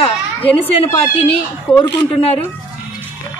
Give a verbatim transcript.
జనసేన పార్టీని కోరుకుంటున్నారు.